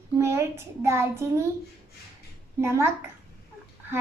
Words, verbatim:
मिर्च, दालचीनी, नमक,